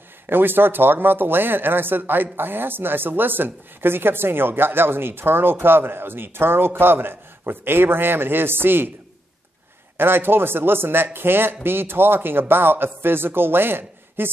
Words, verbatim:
And we start talking about the land. And I said, I, I asked him, I said, listen, because he kept saying, you know, God, that was an eternal covenant. It was an eternal covenant with Abraham and his seed. And I told him, I said, listen, that can't be talking about a physical land.